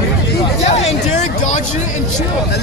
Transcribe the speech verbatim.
Yeah, and Derek dodged it and chilled.